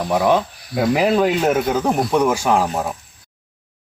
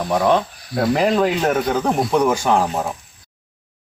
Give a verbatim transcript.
மரம். மேல் வயலில் இருக்கிறது முப்பது வருஷம் ஆன மரம்.